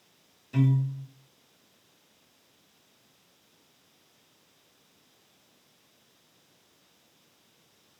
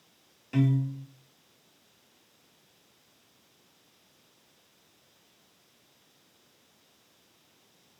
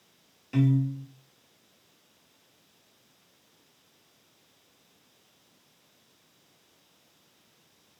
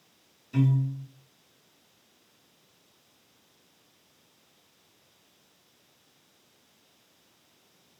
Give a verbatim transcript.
(no speech)